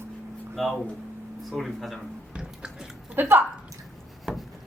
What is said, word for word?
나오고 소울이 가장 됐다!